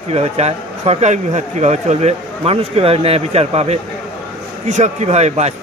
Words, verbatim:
কীভাবে চায়, সরকারি বিভাগ কীভাবে চলবে, মানুষ কীভাবে ন্যায় বিচার পাবে, কৃষক কীভাবে বাঁচবে।